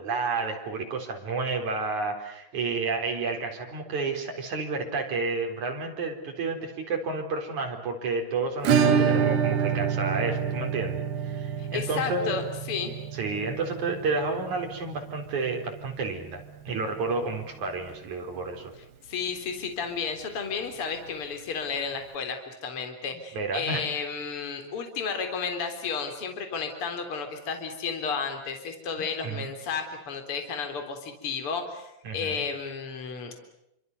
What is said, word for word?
hablar, descubrir cosas nuevas y, y alcanzar como que esa, esa libertad que realmente tú te identificas con el personaje porque todos son queremos como que alcanzar eso, ¿tú me entiendes? Entonces, Exacto, sí. sí, entonces te, te dejaba una lección bastante, bastante linda y lo recuerdo con mucho cariño ese libro por eso. Sí, sí, sí, también. Yo también, y sabes que me lo hicieron leer en la escuela, justamente. Verá, Eh, última recomendación, siempre conectando con lo que estás diciendo antes, esto de los ujú, mensajes cuando te dejan algo positivo. ujú, Eh,